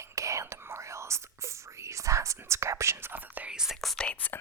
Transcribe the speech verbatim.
Gale Memorial's frieze has inscriptions of the thirty-six states in